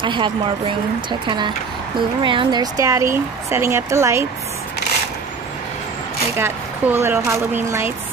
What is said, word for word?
I have more room to kind of move around. There's Daddy setting up the lights. I got cool little Halloween lights.